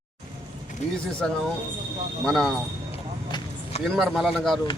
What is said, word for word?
BC సంఘం మన తీన్మార్ మల్లన్న గారు